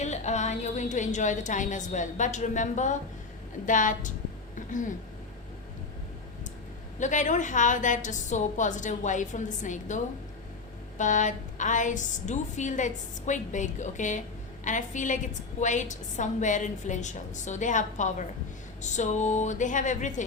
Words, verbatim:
and you're going to enjoy the time as well. But remember that look, I don't have that just so positive vibe from the snake though, but I do feel that it's quite big, okay, and I feel like it's quite somewhere influential, so they have power, so they have everything.